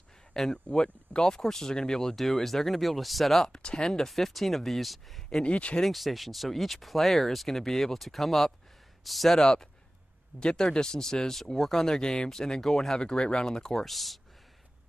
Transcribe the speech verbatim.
And what golf courses are going to be able to do is they're going to be able to set up ten to fifteen of these in each hitting station. So each player is going to be able to come up, set up, get their distances, work on their games, and then go and have a great round on the course.